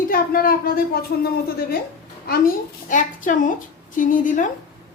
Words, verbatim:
এটা আপনারা আপনাদের পছন্দ মতো দেবেন। আমি এক চামচ চিনি দিলাম।